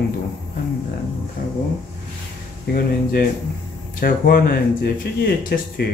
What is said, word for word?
정도 하고, 이거는 이제 제가 고안한 이제 피기의 캐스트